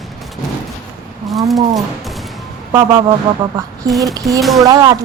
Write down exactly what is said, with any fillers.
అమ్మో బాబా బాబా బాబా heal heal కూడా